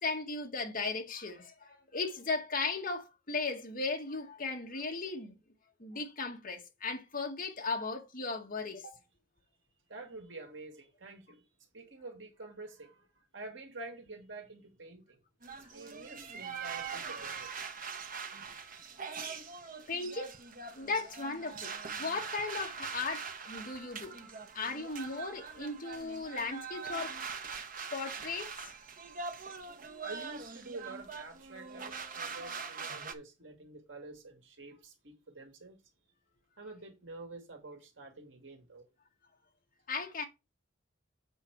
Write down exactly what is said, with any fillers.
send you the directions. It's the kind of place where you can really decompress and forget about your worries. That would be amazing. Thank you. Speaking of decompressing, I have been trying to get back into painting. School is seems like a bit of Painting? That's wonderful. What kind of art do you do? Are you more into landscapes or portraits? I used to do a lot of abstract art, I guess, just letting the colors and shapes speak for themselves. I'm a bit nervous about starting again though. I can